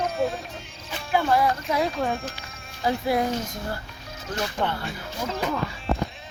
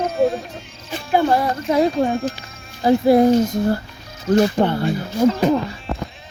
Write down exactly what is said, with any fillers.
Tama, sabi ko, ang finish mo. Ulo pa ka na.